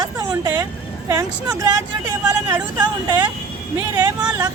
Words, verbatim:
ఉంటే pension graduate ఇవ్వాలని అడుగుతూ ఉంటే మీరేమో